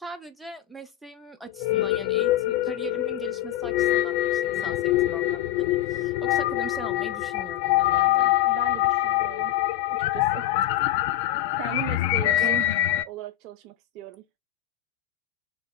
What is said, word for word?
Sadece mesleğim açısından, yani, eğitim kariyerimin gelişmesi açısından yüksek lisans eğitimi alıyorum, hani. Yoksa akademisyen olmayı düşünmüyorum normalde. Ben de düşünmüyorum açıkçası. Kendi mesleğimde olarak çalışmak istiyorum.